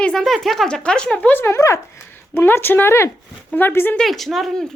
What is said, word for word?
Teyzem de etiye kalacak. Karışma, bozma Murat. Bunlar Çınar'ın. Bunlar bizim değil. Çınar'ın